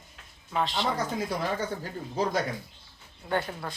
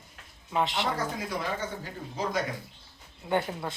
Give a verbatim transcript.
মাশাআল্লাহ আমার কাছে নিতে হবে, আমার কাছে গরু দেখেন দেখেন